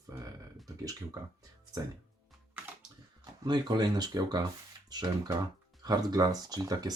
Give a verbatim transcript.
w, takie szkiełka w cenie. No i kolejne szkiełka trzy M K Hard Glass, czyli takie